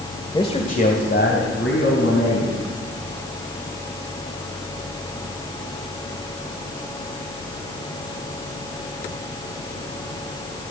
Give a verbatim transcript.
Mister Chills died at three oh one a m